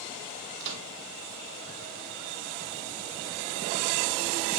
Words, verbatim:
(no speech)